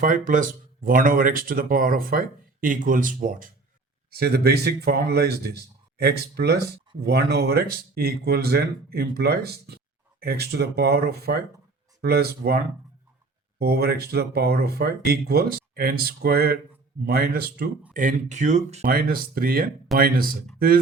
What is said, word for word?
five plus one over x to the power of five equals what? See, the basic formula is this. X plus one over x equals n implies x to the power of five plus one over x to the power of five equals n squared minus two, n cubed minus three n minus n. This is